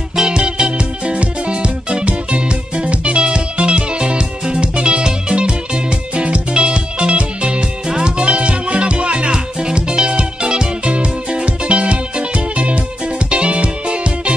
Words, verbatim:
(no speech)